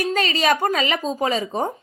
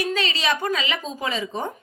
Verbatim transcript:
இந்த இடியாப்பம் நல்ல பூ போல இருக்கும்.